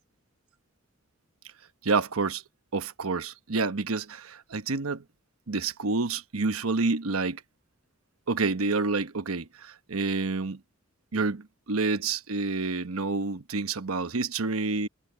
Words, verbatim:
Yeah, of course, of course. Yeah, because I think that the schools usually like, okay, they are like, okay, um you're let's uh, know things about history,